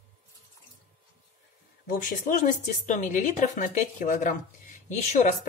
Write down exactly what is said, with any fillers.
В общей сложности сто миллилитров на пять килограмм. Еще раз